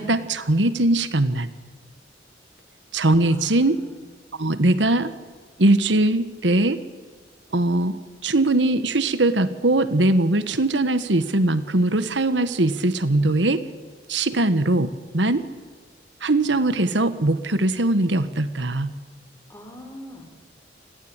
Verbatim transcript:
딱 정해진 시간만, 정해진 어, 내가 일주일에 어, 충분히 휴식을 갖고 내 몸을 충전할 수 있을 만큼으로 사용할 수 있을 정도의 시간으로만 한정을 해서 목표를 세우는 게 어떨까?